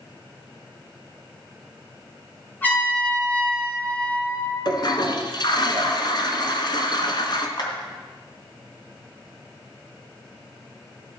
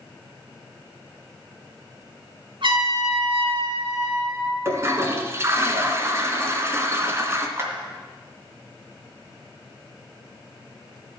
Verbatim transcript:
(no speech)